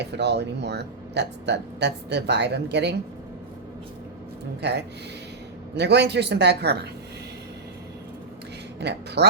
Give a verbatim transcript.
at all anymore. That's the, that's the vibe I'm getting. Okay. And they're going through some bad karma. And it probably